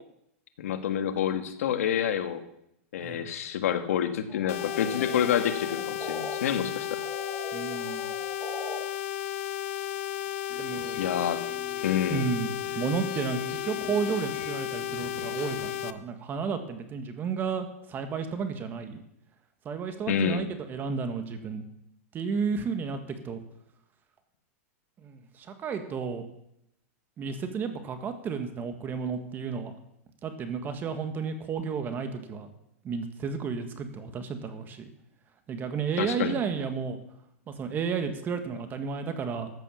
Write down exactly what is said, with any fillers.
まとめる法律と エーアイ を、えー、縛る法律っていうのはやっぱ別でこれからできてくるかもしれないですね、もしかしたら。うん、でもいやー、うん、物ってなんか結局工場で作られたりすることが多いからさ、なんか花だって別に自分が栽培したわけじゃない栽培したわけじゃないけど選んだのを自分っていう風になっていくと、うん、社会と密接にやっぱかかってるんですね、贈り物っていうのは。だって昔は本当に工業がない時はみんな手作りで作って渡してたろうし、で逆に エーアイ 時代にはもう、まあ、その エーアイ で作られたのが当たり前だから、